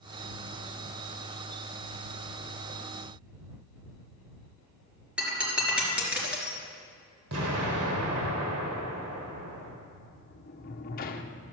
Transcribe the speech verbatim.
(no speech)